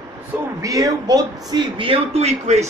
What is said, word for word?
So we have both, see, we have two equations.